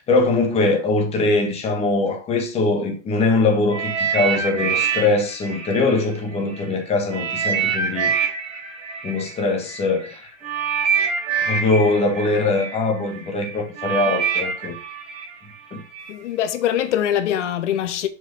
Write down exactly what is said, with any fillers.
Però comunque oltre, diciamo, a questo, eh, non è un lavoro che ti causa dello stress ulteriore, cioè tu quando torni a casa non ti senti quindi uno stress proprio da voler, ah, vo- vorrei proprio fare altro, ecco. Mhmm, beh, sicuramente non è la mia prima sce